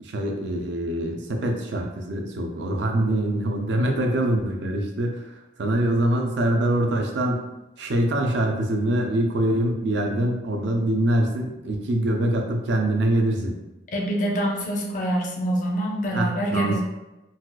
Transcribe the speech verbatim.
Şey, e, sepet şarkısı çok Orhan o Demet Akalın da karıştı. Sana o zaman Serdar Ortaç'tan Şeytan şarkısını bir koyayım bir yerden oradan dinlersin. İki göbek atıp kendine gelirsin. E bir de dansöz koyarsın o zaman Heh, beraber dans, gelin.